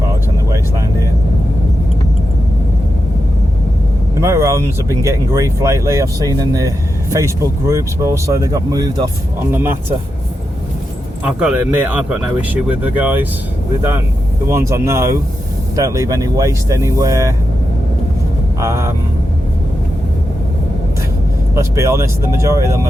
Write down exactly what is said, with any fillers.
parked on the wasteland here. The motorhomes have been getting grief lately. I've seen in the Facebook groups, but also they got moved off on the matter. I've got to admit, I've got no issue with the guys. They don't, the ones I know, don't leave any waste anywhere. Um, let's be honest, the majority of them